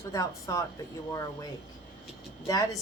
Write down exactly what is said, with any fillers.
without thought, but you are awake. That is